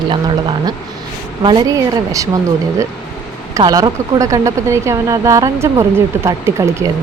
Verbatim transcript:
ഇല്ല എന്നുള്ളതാണ് വളരെയേറെ വിഷമം തോന്നിയത്. കളറൊക്കെ കൂടെ കണ്ടപ്പോഴത്തേക്ക് അവൻ അത് അറഞ്ചം പൊറഞ്ചിട്ട് തട്ടി കളിക്കുമായിരുന്നു.